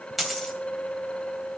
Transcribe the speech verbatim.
(no speech)